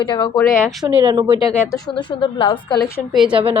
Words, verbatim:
টাকা করে একশো নিরানব্বই টাকা এত সুন্দর সুন্দর ব্লাউজ কালেকশন পেয়ে যাবেন